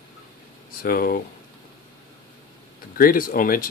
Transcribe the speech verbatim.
So the greatest homage